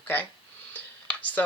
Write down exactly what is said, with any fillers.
Okay? So